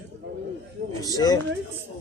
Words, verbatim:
Você